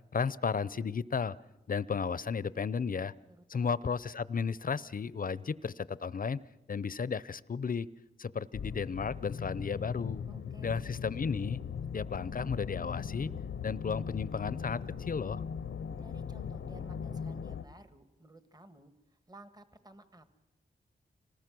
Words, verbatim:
transparansi digital, dan pengawasan independen ya. Semua proses administrasi wajib tercatat online dan bisa diakses publik, seperti di Denmark dan Selandia Baru. Oke. Dengan sistem ini, setiap langkah mudah diawasi dan peluang penyimpangan sangat kecil loh. Dari contoh Denmark dan Selandia Baru, menurut kamu, langkah pertama apa